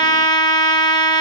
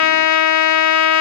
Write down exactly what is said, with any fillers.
(no speech)